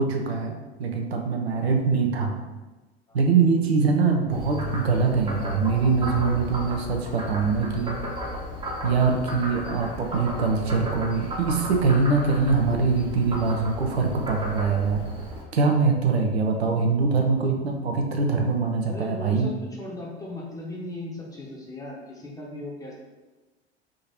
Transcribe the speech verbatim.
हो चुका है, लेकिन तब मैं मैरिड नहीं था। लेकिन ये चीज़ है ना बहुत गलत है यार, मेरी नज़रों में तो मैं सच बताऊँ ना कि यार कि आप अपने कल्चर को, इससे कहीं न कहीं हमारे रीति-रिवाज़ों को फ़र्क पड़ रहा है यार। क्या महत्व रह गया बताओ? हिंदू धर्म को इतना पवित्र धर्म माना जाता वही है वो सब भाई। तो छोड़ दो, अब तो मतलब ही नहीं है इन सब चीजों से यार, किसी का भी हो कैसे